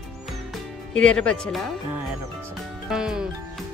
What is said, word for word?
ఇది ఎర్ర బచ్చలా? ఎర్ర బచ్చల.